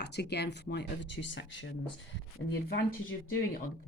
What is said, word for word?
that again for my other two sections. And the advantage of doing it on